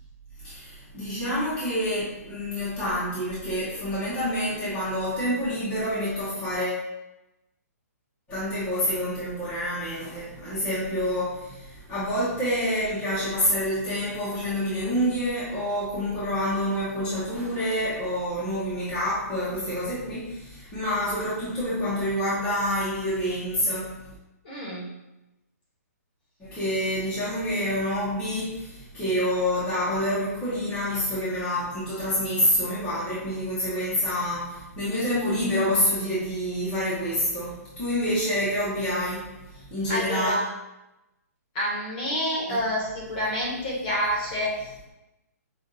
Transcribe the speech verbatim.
Diciamo che, mhmm, ne ho tanti, perché fondamentalmente quando ho tempo libero mi metto a fare tante cose contemporaneamente. Ad esempio, a volte mi piace passare del tempo facendomi le unghie o comunque provando nuove acconciature o nuovi make-up, queste cose qui, ma soprattutto per quanto riguarda i videogames, che diciamo che è un hobby che ho da quando ero piccolina, visto che me l'ha appunto trasmesso mio padre, quindi di conseguenza nel mio tempo libero posso dire di fare questo. Tu invece che hobby hai in generale? Allora, a me eh, sicuramente piace